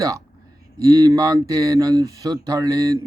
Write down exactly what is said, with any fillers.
없다. 이 망대에는 수탈린